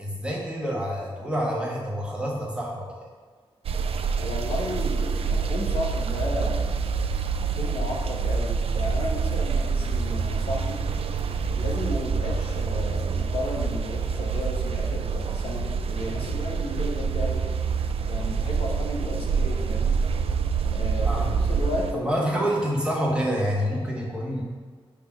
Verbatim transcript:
إزاي تقدر على تقول على واحد هو خلاص ده صاحبك يعني؟ والله مفهوم صاحب ده مفهوم معقد أوي، يعني أنا مثلا باحس إن صاحبي لازم ما يبقاش مقارنة بالاقتصادية في الآخر سنة زي مثلا الجيل بتاعي، يعني بحب أصلا يبقى أساسي جدا. في نفس الوقت طب ما تحاول تنصحه كده يعني ممكن يكون